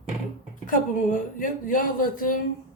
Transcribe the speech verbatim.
Kapımı yağladım.